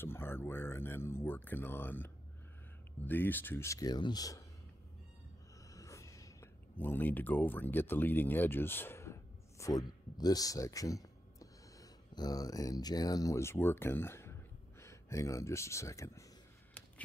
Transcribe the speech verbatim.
some hardware, and then working on these two skins. We'll need to go over and get the leading edges for this section. Uh, and Jan was working, hang on just a second.